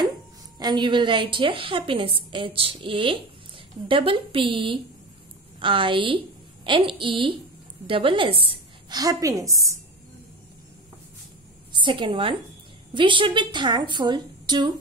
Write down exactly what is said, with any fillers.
and you will write here happiness, H A P P I N E S S, happiness. Second one, we should be thankful to